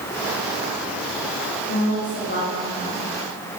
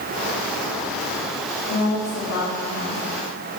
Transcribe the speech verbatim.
Namo Sabbahana.